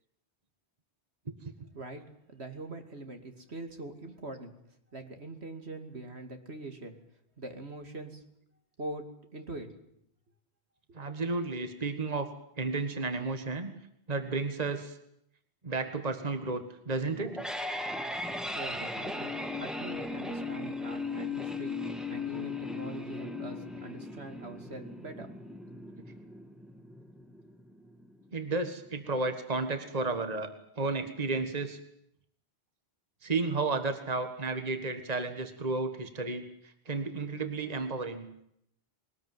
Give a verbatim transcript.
Right? The human element is still so important, like the intention behind the creation, the emotions poured into it. Absolutely. Speaking of intention and emotion, that brings us back to personal growth, doesn't it? Totally. I feel understanding art and history and even technology help us understand ourselves better. It does. It provides context for our uh, own experiences. Seeing how others have navigated challenges throughout history can be incredibly empowering.